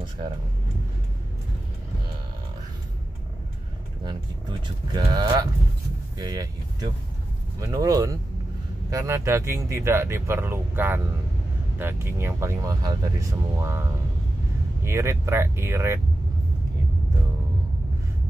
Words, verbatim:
sekarang. Nah, dengan gitu juga biaya hidup menurun karena daging tidak diperlukan. Daging yang paling mahal dari semua. Irit rek irit gitu.